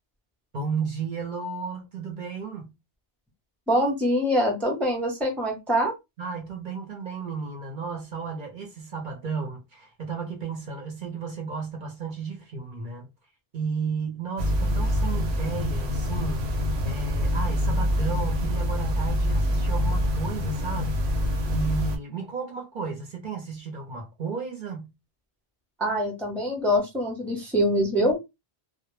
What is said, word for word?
Bom dia, Elô. Tudo bem? Bom dia, tô bem. Você, como é que tá? Ai, tô bem também, menina. Nossa, olha, esse sabadão, eu tava aqui pensando, eu sei que você gosta bastante de filme, né? E, nossa, eu tô tão sem ideia, assim. É... Ai, sabadão, eu queria agora à tarde assistir alguma coisa, sabe? E me conta uma coisa, você tem assistido alguma coisa? Ah, eu também gosto muito de filmes, viu?